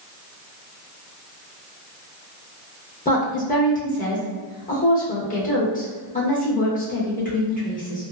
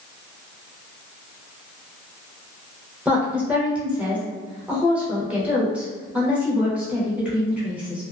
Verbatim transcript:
But, as Barrington says, a horse won't get oats unless he works steady between the traces.